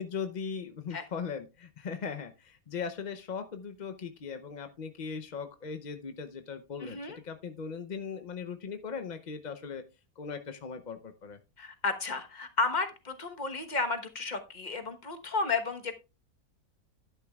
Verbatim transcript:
যদি হ্যাঁ। বলেন হ্যাঁ, হ্যাঁ, হ্যাঁ, যে আসলে শখ দুটো কি, কি? এবং আপনি কি এই শখ এই যে দুই টা যেটা হু, বললেন, হু। সেটা কি আপনি দৈনন্দিন মানে রুটিন এ করেন নাকি এটা আসলে কোন একটা সময় পর, পর করেন? আচ্ছা, আমার প্রথম বলি যে আমার দুটো শখ কি এবং প্রথম এবং যে